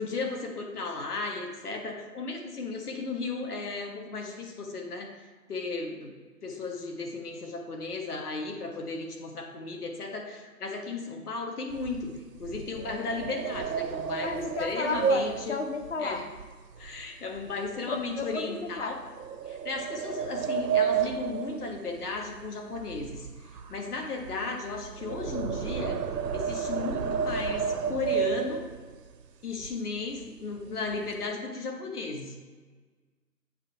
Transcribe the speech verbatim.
dia você foi pra lá e etcétera. Ou mesmo assim, eu sei que no Rio é um pouco mais difícil você, né, ter pessoas de descendência japonesa aí pra poderem te mostrar comida, etcétera. Mas aqui em São Paulo tem muito. Inclusive tem o bairro da Liberdade, né, que é um bairro É isso que eu ia falar agora, extremamente já ouvi falar. é, é um bairro Pro extremamente procuro oriental. visitar. Né, as pessoas, assim, elas ligam muito a Liberdade com os japoneses. Mas na verdade, eu acho que hoje em dia existe muito mais coreano e chinês no- na Liberdade do que japoneses.